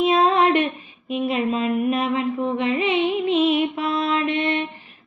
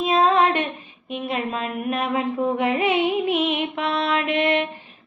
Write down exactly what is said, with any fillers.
யாடு எங்கள் மன்னவன் புகழை நீ பாடு.